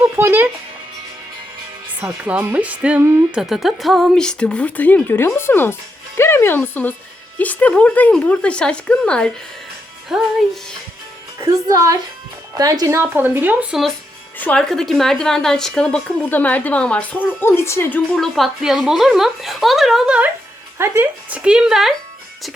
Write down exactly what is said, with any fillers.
Bu Poli. Saklanmıştım. Ta ta ta tam işte buradayım. Görüyor musunuz? Göremiyor musunuz? İşte buradayım. Burada şaşkınlar. Ay. Kızlar. Bence ne yapalım biliyor musunuz? Şu arkadaki merdivenden çıkalım. Bakın burada merdiven var. Sonra onun içine cumburla patlayalım, olur mu? Olur olur. Hadi çıkayım ben. Çık